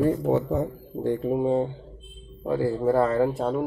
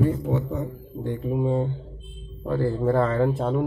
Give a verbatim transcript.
बहुत बार देख लूँ मैं। अरे मेरा आयरन चालू